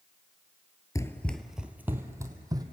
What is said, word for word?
(no speech)